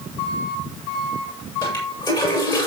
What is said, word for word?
(no speech)